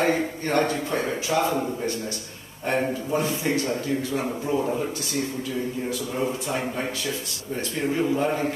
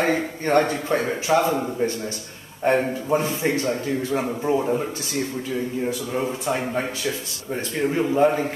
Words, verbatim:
I, you know, I do quite a bit of travelling with the business, and one of the things I do is when I'm abroad, I look to see if we're doing, you know, sort of overtime night shifts. But it's been a real learning